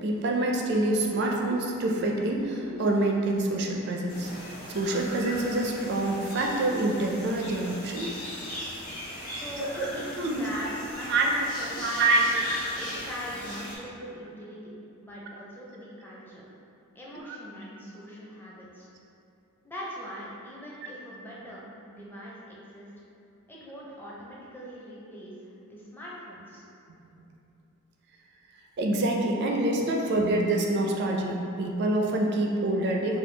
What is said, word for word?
People might still use smartphones to fit in or maintain social presence. Social presence is a strong factor in technology adoption. So, into that, smartphones provide excitement not just for utility but also for the culture, emotion, and social habits. That's why, even if a better device exists, it won't automatically replace the smartphones. Exactly, and let's not forget this nostalgia. People often keep older devices